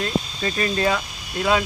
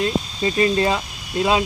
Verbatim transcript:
fit India ఇలాంటి